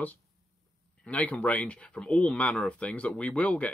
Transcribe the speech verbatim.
Now you can range from all manner of things that we will get